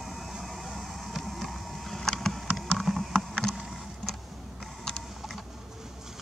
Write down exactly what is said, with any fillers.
(no speech)